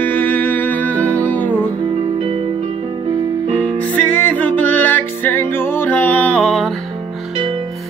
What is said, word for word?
See the black tangled heart